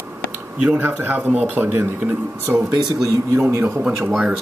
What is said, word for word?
You don't have to have them all plugged in. You can, so basically you, you don't need a whole bunch of wires